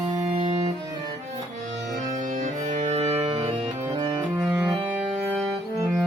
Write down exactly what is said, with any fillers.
(no speech)